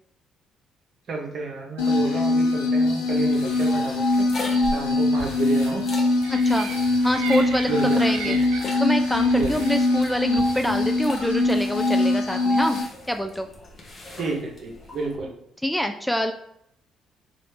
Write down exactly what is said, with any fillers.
चलते हैं यार, मैं तो बोल रहा हूँ अभी चलते हैं, कल ही निकलते हैं फटाफट से, शाम को पाँच बजे आओ। अच्छा। हाँ, स्पोर्ट्स वाले तो तब रहेंगे। तो मैं एक काम करती हूँ, अपने स्कूल वाले ग्रुप पे डाल देती हूँ, जो जो चलेगा वो चल लेगा साथ में। हाँ, क्या बोलते हो? ठीक है, ठीक, बिल्कुल। ठीक है, चल।